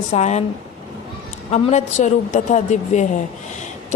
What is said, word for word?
रसायन अमृत स्वरूप तथा दिव्य है।